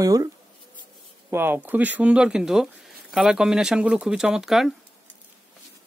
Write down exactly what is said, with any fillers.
ময়ূর wow খুবই সুন্দর, কিন্তু কালার কম্বিনেশন গুলো খুবই চমৎকার।